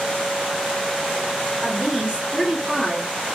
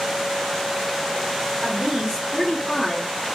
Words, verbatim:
of these, thirty-five